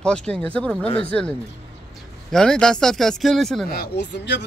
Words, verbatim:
Toshkentgacha bir million besh yuz ellik ming. Ya'ni dastavkasi kelishini. Ha, o'zimga